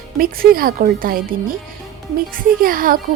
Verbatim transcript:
ಮಿಕ್ಸಿಗೆ ಹಾಕೊಳ್ತಾ ಇದ್ದೀನಿ. ಮಿಕ್ಸಿಗೆ ಹಾಕೋ